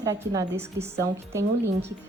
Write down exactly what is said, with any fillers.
entrar aqui na descrição que tem o link